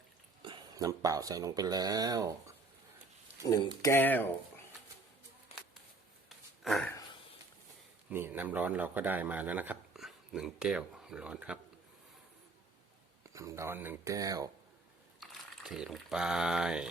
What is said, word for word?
น้ำเปล่าใส่ลงไปแล้วหนึ่งแก้วอ่ะนี่น้ำร้อนเราก็ได้มาแล้วนะครับหนึ่งแก้วร้อนครับน้ำร้อนหนึ่งแก้วเทลงไป